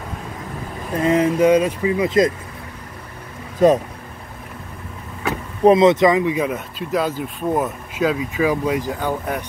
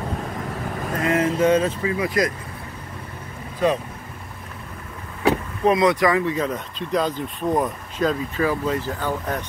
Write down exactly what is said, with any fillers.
And uh, that's pretty much it. So, one more time, we got a two thousand four Chevy Trailblazer L S